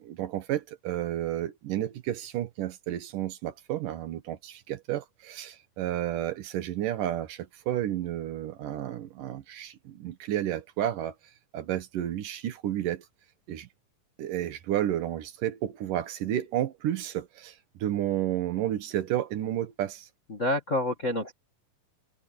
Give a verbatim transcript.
Donc en fait, heu, il y a une application qui est installée sur mon smartphone, un authentificateur, heu et ça génère à chaque fois une, heu, un un chi une clé aléatoire à à base de huit chiffres ou huit lettres et je et je dois le l'enregistrer pour pouvoir accéder en plus de mon nom d'utilisateur et de mon mot de passe. D'accord, OK, donc